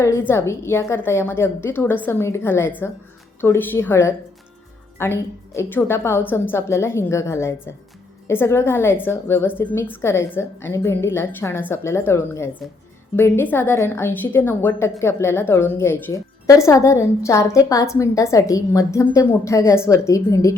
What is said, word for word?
तळली जावी याकरता यामध्ये अगदी थोडंसं मीठ घालायचं, थोडीशी हळद आणि एक छोटा पाव चमचा आपल्याला हिंग घालायचं. हे सगळं घालायचं, व्यवस्थित मिक्स करायचं आणि भेंडीला छान असं आपल्याला तळून घ्यायचं आहे. भेंडी साधारण ऐंशी ते नव्वद टक्के आपल्याला तळून घ्यायची. तर साधारण चार ते पाच मिनिटासाठी मध्यम ते मोठ्या गॅसवरती भेंडी